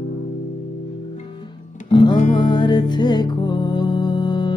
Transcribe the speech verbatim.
আমার থেকো।